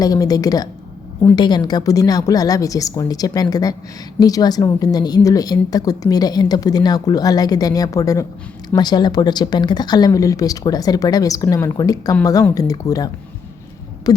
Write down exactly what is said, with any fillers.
అలాగే మీ దగ్గర ఉంటే కనుక పుదీనా ఆకులు అలా వేసేసుకోండి. చెప్పాను కదా నీచు వాసన ఉంటుందని. ఇందులో ఎంత కొత్తిమీర, ఎంత పుదీనా ఆకులు, అలాగే ధనియా పౌడర్, మసాలా పౌడర్ చెప్పాను కదా, అల్లం వెల్లుల్లి పేస్ట్ కూడా సరిపడా వేసుకున్నాం అనుకోండి, కమ్మగా ఉంటుంది కూర.